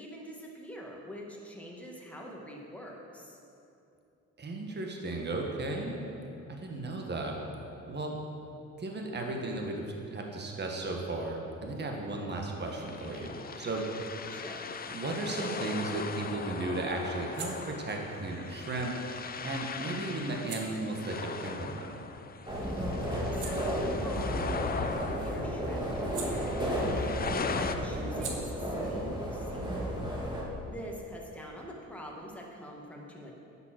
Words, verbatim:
even disappear, which changes how the reed works. Interesting, okay. I didn't know that. Well, given everything that we have discussed so far, I think I have one last question for you. So, what are some things that people can do to actually help protect planet shrimp and maybe even the animals that depend on them? This cuts down on the problems that come from too much